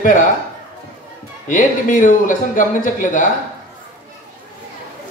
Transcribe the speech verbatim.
చెప్పారా? ఏంటి మీరు లెసన్ గమనించట్లేదా?